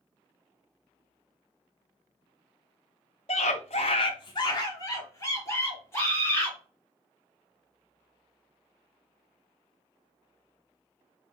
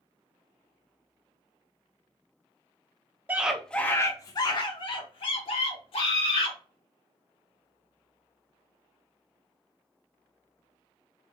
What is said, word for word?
(no speech)